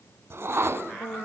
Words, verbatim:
Bye.